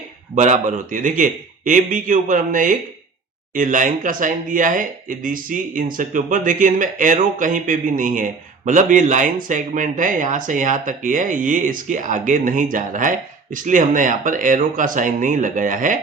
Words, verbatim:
बराबर होती है। देखिए ए बी के ऊपर हमने एक ये लाइन का साइन दिया है, ये डी सी इन सब के ऊपर देखिए इनमें एरो कहीं पे भी नहीं है, मतलब ये लाइन सेगमेंट है, यहां से यहां तक ये है, ये इसके आगे नहीं जा रहा है, इसलिए हमने यहाँ पर एरो का साइन नहीं लगाया है।